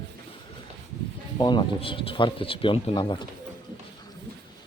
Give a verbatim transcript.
Ponad już czwarty czy piąty nawet.